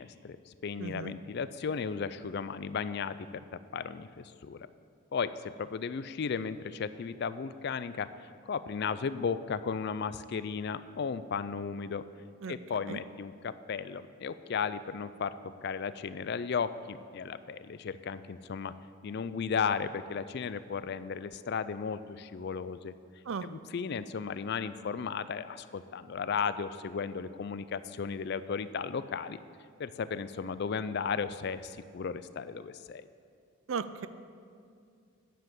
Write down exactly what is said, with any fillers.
Spegni la Mh-mh. ventilazione e usa asciugamani bagnati per tappare ogni fessura. Poi, se proprio devi uscire mentre c'è attività vulcanica, copri naso e bocca con una mascherina o un panno umido e poi Okay. metti un cappello e occhiali per non far toccare la cenere agli occhi e alla pelle. Cerca anche, insomma, di non guidare perché la cenere può rendere le strade molto scivolose. E Ah, infine, insomma, rimani informata ascoltando la radio o seguendo le comunicazioni delle autorità locali per sapere, insomma, dove andare o se è sicuro restare dove sei. okay.